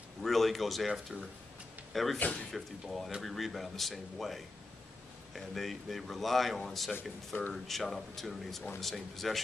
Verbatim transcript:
really goes after every fifty fifty ball and every rebound the same way. And they, they rely on second and third shot opportunities on the same possession.